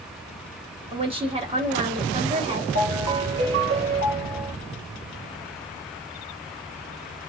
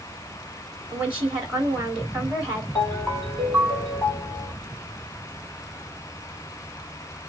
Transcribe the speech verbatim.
when she had unwound it from her head.